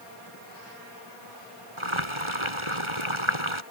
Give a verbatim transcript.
(no speech)